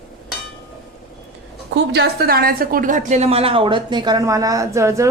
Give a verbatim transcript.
खूप जास्त दाण्याचं कूट घातलेलं मला आवडत नाही, कारण मला जळजळ